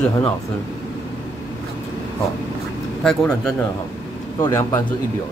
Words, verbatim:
是很好吃。好，泰国人真的哈、哦、做凉拌是一流。